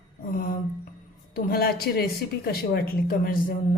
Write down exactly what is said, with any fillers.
तुम्हाला आजची रेसिपी कशी वाटली कमेंट्स देऊन